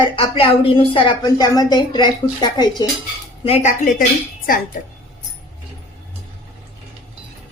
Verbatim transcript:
आपल्या आवडीनुसार आपण त्यामध्ये ड्रायफ्रूट टाकायचे, नाही टाकले तरी चालतात.